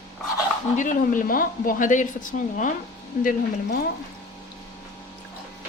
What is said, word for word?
نديروا لهم الماء. بون هدايا الفتسون غرام ندير لهم الماء